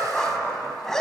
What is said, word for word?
(no speech)